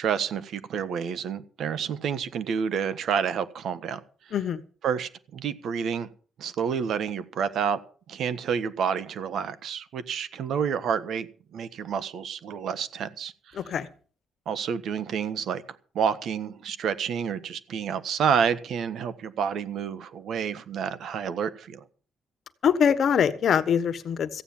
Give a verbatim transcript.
stress in a few clear ways, and there are some things you can do to try to help calm down. Hmm. First, deep breathing, slowly letting your breath out can tell your body to relax, which can lower your heart rate, make your muscles a little less tense. Okay. Also, doing things like walking, stretching, or just being outside can help your body move away from that high alert feeling. Okay, got it. Yeah, these are some good